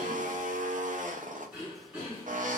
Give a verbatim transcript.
(no speech)